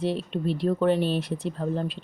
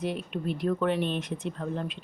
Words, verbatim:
যে একটু ভিডিও করে নিয়ে এসেছি, ভাবলাম সেটা